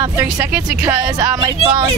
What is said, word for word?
Um, three seconds because uh, my phone